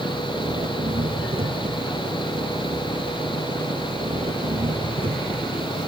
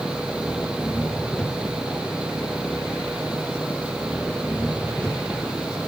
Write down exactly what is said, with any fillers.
(no speech)